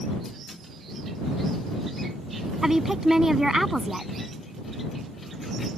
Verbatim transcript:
Have you picked many of your apples yet?